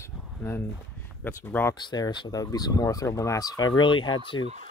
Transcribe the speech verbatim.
and then got some rocks there, so that would be some more thermal mass. If I really had to